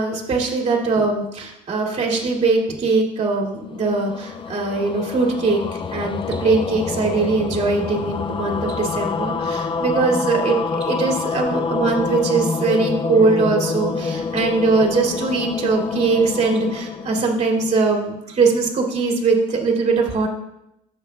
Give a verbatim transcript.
especially that um, uh, freshly baked cake, um, the uh, you know fruit cake and the plain cakes. I really enjoy eating in the month of December because uh, it it is a, a month which is very cold also, and uh, just to eat uh, cakes and uh, sometimes um Christmas cookies with a little bit of hot